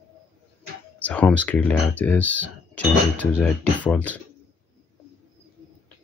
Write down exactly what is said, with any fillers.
The home screen layout is changed to the default